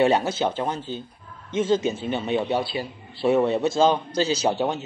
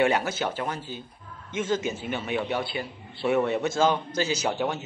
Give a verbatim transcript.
有两个小交换机，又是典型的没有标签，所以我也不知道这些小交换机